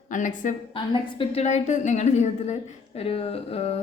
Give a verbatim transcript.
അൺഎക്സെപ് അൺഎക്സ്പെക്റ്റഡായിട്ട് നിങ്ങളുടെ ജീവിതത്തിൽ ഒരു